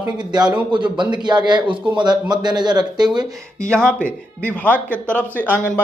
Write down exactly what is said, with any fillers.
प्राथमिक विद्यालयों को जो बंद किया गया है उसको मद्देनजर रखते हुए यहाँ पे विभाग के तरफ से आंगनबाड़ी